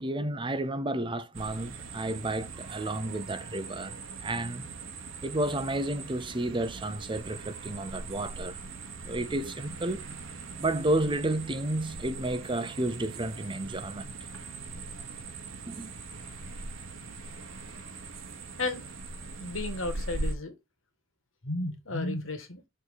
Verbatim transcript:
Even I remember last month I biked along with that river, and it was amazing to see that sunset reflecting on that water. So it is simple, but those little things it make a huge difference in enjoyment. And being outside is uh, refreshing.